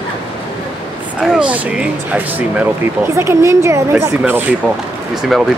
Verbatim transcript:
I like see. I see metal people. He's like a ninja. And I see got... metal people. You see metal people?